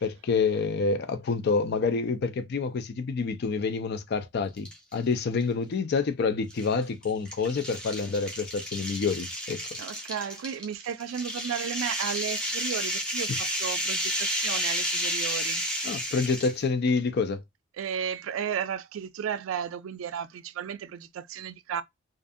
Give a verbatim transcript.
perché appunto magari perché prima questi tipi di bitumi venivano scartati, adesso vengono utilizzati però additivati con cose per farli andare a prestazioni migliori, ecco. Ok, qui mi stai facendo tornare alle, me- alle superiori, perché io ho fatto progettazione alle superiori. Ah, progettazione di, di cosa? Eh, pro- era architettura e arredo, quindi era principalmente progettazione di campo.